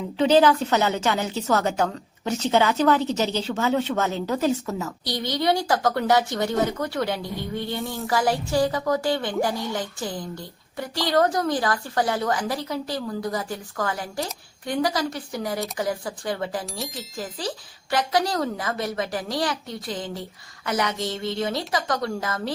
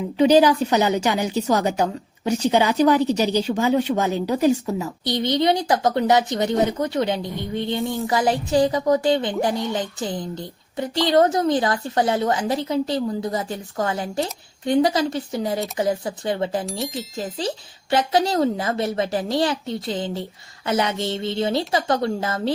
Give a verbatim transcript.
Today రాశి ఫలాలు channel కి స్వాగతం. వృశ్చిక రాశి వారికి జరిగే శుభాలు అశుభాలేంటో తెలుసుకుందాం. ఈ వీడియోని తప్పకుండా చివరి వరకు చూడండి. ఈ వీడియోని ఇంకా లైక్ చేయకపోతే వెంటనే లైక్ చేయండి. ప్రతిరోజు మీ రాశి ఫలాలు అందరికంటే ముందుగా తెలుసుకోవాలంటే క్రింద కనిపిస్తున్న రెడ్ కలర్ సబ్స్క్రైబ్ బటన్ ని క్లిక్ చేసి ప్రక్కనే ఉన్న బెల్ బటన్ ని యాక్టివ్ చేయండి. అలాగే ఈ వీడియోని తప్పకుండా మీ